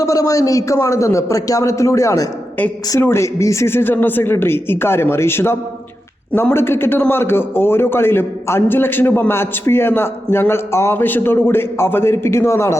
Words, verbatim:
പരമായ നീക്കമാണിതെന്ന് പ്രഖ്യാപനത്തിലൂടെയാണ് എക്സിലൂടെ B C C I general secretary ഇക്കാര്യം അറിയിച്ചത്. നമ്മുടെ ക്രിക്കറ്റർമാർക്ക് ഓരോ കളിയിലും അഞ്ച് ലക്ഷം രൂപ മാച്ച് ഫീ എന്ന ഞങ്ങൾ ആവേശത്തോടു കൂടി അവതരിപ്പിക്കുന്നുവെന്നാണ്